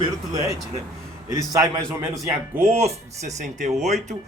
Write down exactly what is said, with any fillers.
do Ed, né? Ele sai mais ou menos em agosto de sessenta e oito